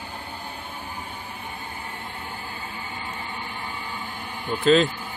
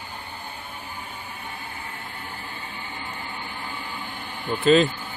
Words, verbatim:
Okay.